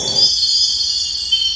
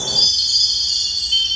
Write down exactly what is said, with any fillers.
(no speech)